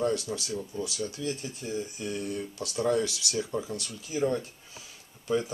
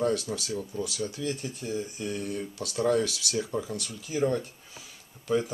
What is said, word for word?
Постараюсь на все вопросы ответить и постараюсь всех проконсультировать. Поэтому